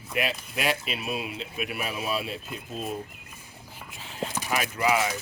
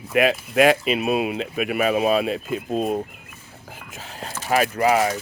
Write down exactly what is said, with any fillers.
that that in Moon, that Virgin Malinois, that Pitbull high drive,